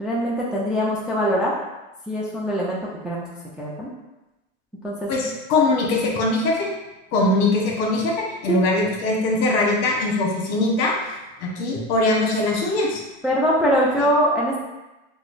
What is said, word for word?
realmente tendríamos que valorar si es un elemento que queremos que se quede también. Entonces, pues comuníquese con mi jefe, comuníquese con mi jefe, en lugar de que usted esté encerradita en su oficinita, aquí oreándose las uñas. Perdón, pero yo en este